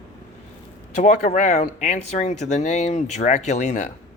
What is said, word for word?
to walk around answering to the name Draculina.